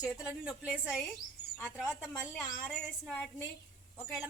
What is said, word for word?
చేతులన్నీ నొప్పులేసాయి. ఆ తర్వాత మళ్ళీ ఆరేసిన వాటిని ఒకవేళ